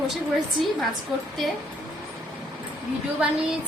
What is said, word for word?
বসে পড়েছি মাছ করতে, ভিডিও বানিয়েছি।